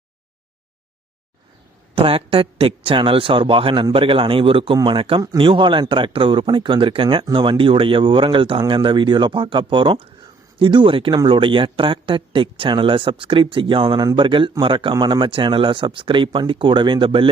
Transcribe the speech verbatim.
Tractor tech channel சார்பாக நண்பர்கள் அனைவருக்கும் வணக்கம். நியூ ஹாலண்ட் டிராக்டர் விற்பனைக்கு வந்திருக்கேங்க. இந்த வண்டியுடைய விவரங்கள் தாங்க இந்த வீடியோவில் பார்க்க போகிறோம். இது வரைக்கும் நம்மளுடைய டிராக்டர் டெக் சேனலை சப்ஸ்கிரைப் செய்யாத நண்பர்கள் மறக்காம நம்ம சேனலை சப்ஸ்கிரைப் பண்ணி கூடவே இந்த பெல்